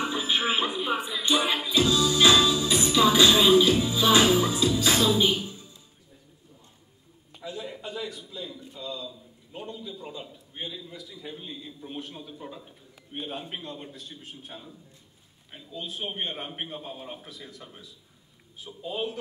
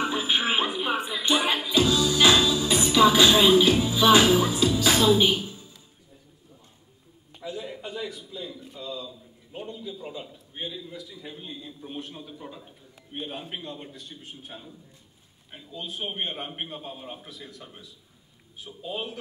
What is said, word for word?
Stock trend, Vario, Sony. As I, as I explained, uh, not only the product, we are investing heavily in promotion of the product. We are ramping our distribution channel, and also we are ramping up our after-sales service. So all the